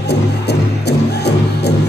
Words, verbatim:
(no speech)